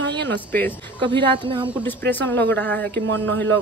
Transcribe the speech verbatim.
है ना स्पेस। कभी रात में हमको डिप्रेशन लग रहा है कि मन नहीं लग